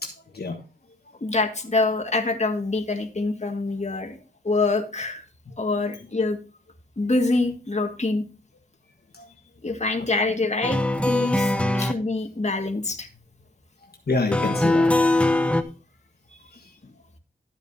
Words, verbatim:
Yeah. That's the effect of deconnecting from your work or your busy routine. You find clarity, right? Peace should be balanced. Yeah, you can say that.